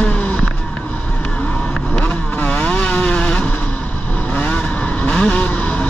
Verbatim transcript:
(no speech)